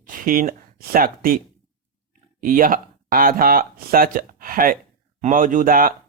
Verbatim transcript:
छीन सकती। यह आधा सच है। मौजूदा